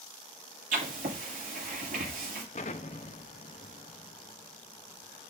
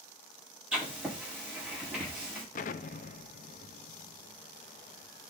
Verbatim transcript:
(no speech)